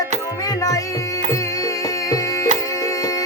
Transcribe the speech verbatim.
তুমি নাই